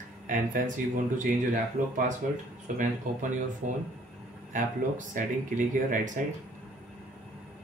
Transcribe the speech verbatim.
And friends, you want to change your app lock password. So friends, open your phone, app lock setting, click here right side.